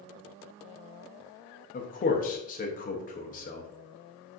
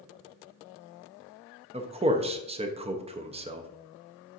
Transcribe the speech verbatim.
"Of course," said Cope to himself.